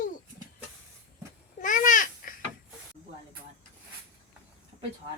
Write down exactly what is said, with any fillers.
Mama. Buat lepas. Apa cakap?